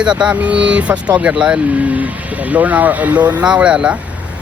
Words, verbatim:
आता आम्ही first stop घेतला लोणावळा लोणावळ्याला